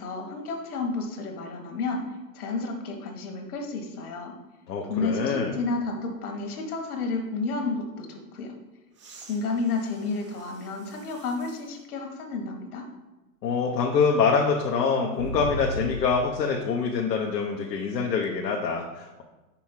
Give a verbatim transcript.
그래서 환경체험 부스를 마련하면 자연스럽게 관심을 끌 수 있어요. 어, 동네 그래. 소식지나 단톡방에 실전 사례를 공유하는 것도 좋고요. 공감이나 재미를 더하면 참여가 훨씬 쉽게 확산된답니다. 어, 방금 말한 것처럼 공감이나 재미가 확산에 도움이 된다는 점은 되게 인상적이긴 하다.